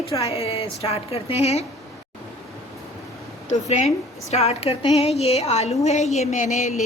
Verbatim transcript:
Try start करते हैं। तो फ्रेंड स्टार्ट करते हैं। ये आलू है, ये मैंने ले